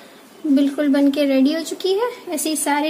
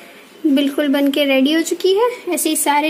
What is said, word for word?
बिल्कुल बनके रेडी हो चुकी है। ऐसे ही सारे